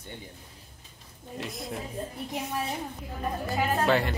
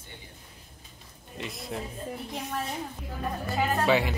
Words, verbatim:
Desain. Baik.